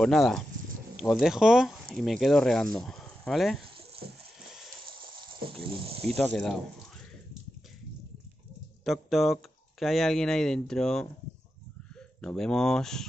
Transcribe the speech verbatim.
Pues nada, os dejo y me quedo regando, ¿vale? Qué limpito ha quedado. Toc toc, que hay alguien ahí dentro. Nos vemos.